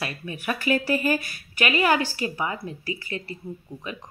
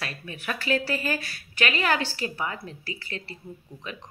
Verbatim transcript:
Side में रख लेते हैं। चलिए अब इसके बाद मैं देख लेती हूँ कुकर